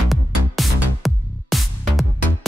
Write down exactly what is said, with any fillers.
(no speech)